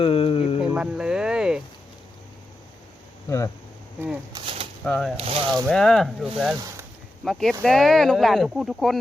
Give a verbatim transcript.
หยิบให้มันเลยเออเอาเอาไหมดูกันมาเก็บเด้อลูกหลานทุกคู่ทุกคน